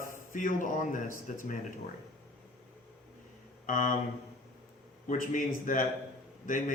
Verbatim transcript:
field on this that's mandatory, um, which means that they may